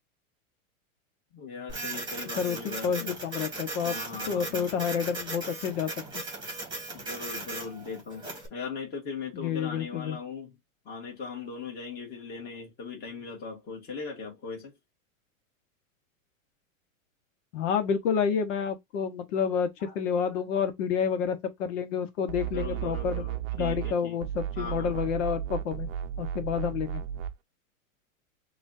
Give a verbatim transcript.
यार सही है, सही बात बोल सर्विसिंग रहे हो आप। कॉस्ट भी कम रहता है, तो आप हाँ टोयोटा हाई राइडर बहुत अच्छे से जा सकते हैं। जरूर जरूर देता हूँ यार, नहीं तो फिर मैं तो जी उधर जी आने बिल्कुल वाला बिल्कुल। हूँ। हाँ नहीं तो हम दोनों जाएंगे फिर लेने, तभी टाइम मिला तो आपको चलेगा क्या आपको वैसे? हाँ बिल्कुल आइए, मैं आपको मतलब अच्छे से लिवा दूंगा, और पीडीआई वगैरह सब कर लेंगे, उसको देख लेंगे जरूर जरूर प्रॉपर जरूर, गाड़ी ठीक है का ठीक वो सब है, चीज़ हाँ मॉडल हाँ। वगैरह और परफॉर्मेंस, उसके बाद हम लेंगे।